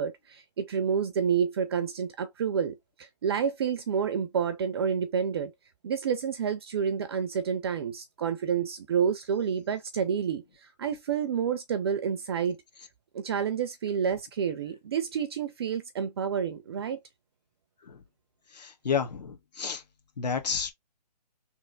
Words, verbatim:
It removes the need for constant approval. Life feels more important or independent. This lesson helps during the uncertain times. Confidence grows slowly but steadily. I feel more stable inside. Challenges feel less scary. This teaching feels empowering, right? Yeah, that's